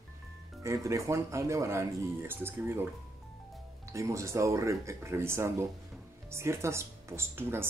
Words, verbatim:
Entre Juan Aldebarán y este escribidor hemos estado re revisando ciertas posturas